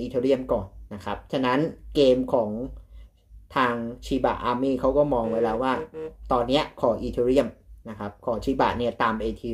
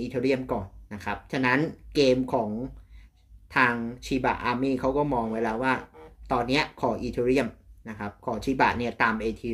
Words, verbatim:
อีเธเรียมก่อนนะครับฉะนั้นเกมของทางชิบะอาร์มี่เขาก็มองไว้แล้วว่าตอนนี้ขออีเธเรียมนะครับขอชิบะเนี่ยตามเอที